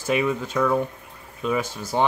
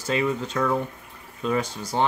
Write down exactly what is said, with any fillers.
stay with the turtle for the rest of his life.